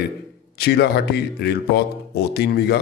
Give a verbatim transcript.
চিলাহাটি রেলপথ ও তিন বিঘা